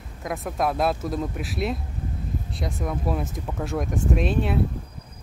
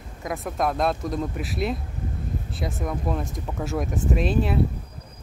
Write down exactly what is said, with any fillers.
Красота, да, оттуда мы пришли. Сейчас я вам полностью покажу это строение.